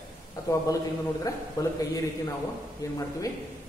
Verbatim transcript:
ಅಥವಾ ಬಲಕದಿಂದ ನೋಡಿದ್ರೆ ಬಲಕ್ಕೆ ಈ ರೀತಿ ನಾವು ಏನ್ ಮಾಡ್ತೀವಿ